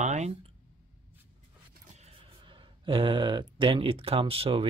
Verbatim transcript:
line. Uh, then it comes so with